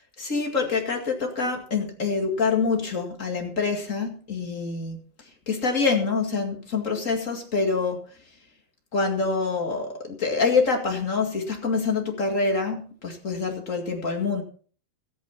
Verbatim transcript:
Sí, porque acá te toca en- educar mucho a la empresa y que está bien, ¿no? O sea, son procesos, pero cuando te- hay etapas, ¿no? Si estás comenzando tu carrera, pues puedes darte todo el tiempo al mundo.